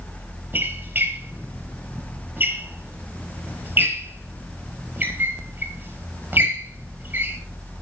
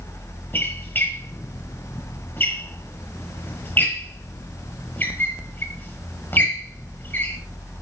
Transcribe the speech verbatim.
(no speech)